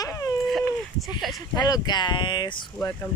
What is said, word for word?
Halo guys, welcome